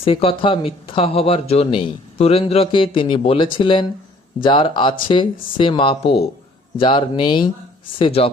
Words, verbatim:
সে কথা মিথ্যা হবার জো নেই। সুরেন্দ্রকে তিনি বলেছিলেন, যার আছে সে মাপো, যার নেই সে জপ।